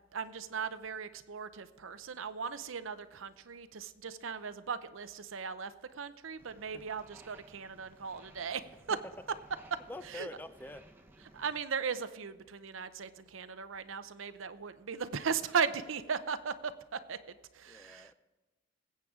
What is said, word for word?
I'm just not a very explorative person. I want to see another country to just kind of as a bucket list to say I left the country, but maybe I'll just go to Canada and call it a day. No, fair enough, yeah. I mean, there is a feud between the United States and Canada right now, so maybe that wouldn't be the best idea. But